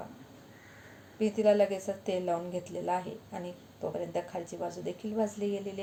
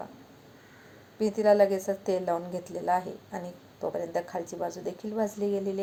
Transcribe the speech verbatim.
मेथीला लगेचच तेल लावून घेतलेलं आहे आणि तोपर्यंत खालची बाजू देखील भाजली गेलेली